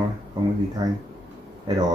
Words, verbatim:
Không có gì thay thay đổi.